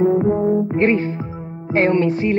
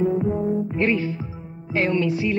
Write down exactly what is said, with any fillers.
Grif è un missile